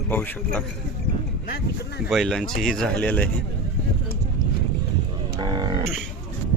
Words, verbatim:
पाहू शकता बैलांचीही झालेलं आहे.